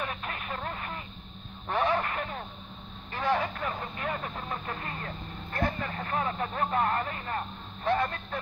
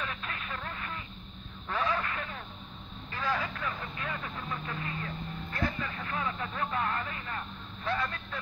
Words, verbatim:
الجيش الروسي وارسلوا الى هتلر في القيادة المركزية بان الحصار قد وقع علينا فامد